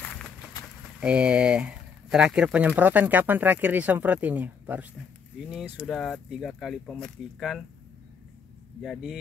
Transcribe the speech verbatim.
Eh, terakhir penyemprotan kapan terakhir disemprot ini, Pak Rustam? Ini sudah tiga kali pemetikan. Jadi